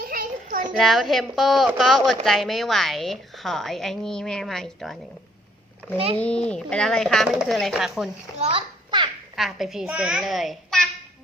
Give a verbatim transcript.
แล้วเทมโป้ก็อดใจไม่ไหวขอไอ้ไอ้นี่แม่มาอีกตัวหนึ่งนี่เป็นอะไรคะมันคืออะไรคะคุณรถตักอ่ะไปพรีเซนต์เลย